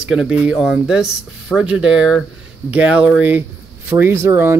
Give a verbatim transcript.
It's going to be on this Frigidaire gallery freezer on